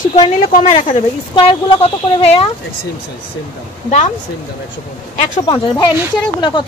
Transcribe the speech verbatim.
Square নিলে কমায় রাখা যাবে। স্কয়ার গুলো কত করে ভাইয়া? সেম সাইজ সেম দাম। দাম সেম দাম একশো পঞ্চাশ। একশো পঞ্চাশ। ভাইয়া নিচের গুলো কত?